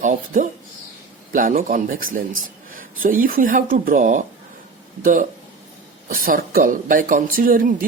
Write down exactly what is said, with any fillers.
of the plano-convex lens. So if we have to draw the circle by considering this